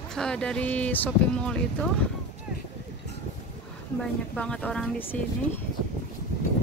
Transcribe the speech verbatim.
Dari shopping mall itu banyak banget orang di sini.